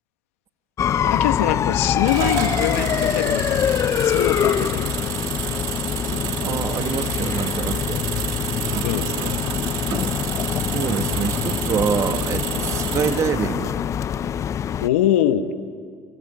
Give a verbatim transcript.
アキラさんなんかこれ死ぬ前にこれをやっとけば、そうか。ああ、ありますよ、なんとなく。そうですね。そうですね。一つは、えっと、スカイダイビング。おお。